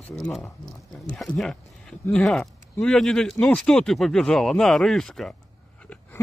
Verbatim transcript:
На, на, не, не, не. Ну я не... Ну что ты побежала? На, рыжка.